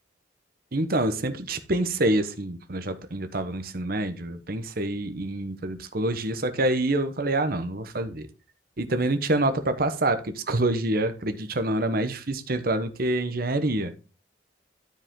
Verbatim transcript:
Então, eu sempre te pensei, assim, quando eu já t- ainda estava no ensino médio, eu pensei em fazer psicologia, só que aí eu falei, ah, não, não vou fazer. E também não tinha nota para passar, porque psicologia, acredite ou não, era mais difícil de entrar do que engenharia.